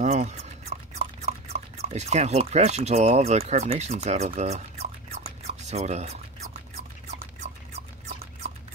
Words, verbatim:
Oh, you can't hold pressure until all the carbonation's out of the soda.